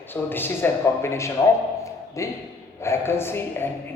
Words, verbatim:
So this is a combination of the vacancy and